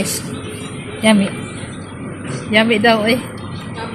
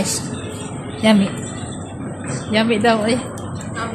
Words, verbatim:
Yummy. Yummy daw eh.